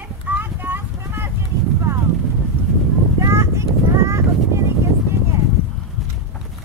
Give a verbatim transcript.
A K shromážděný sval. K X H odměny ke stěně.